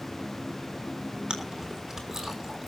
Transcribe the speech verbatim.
(no speech)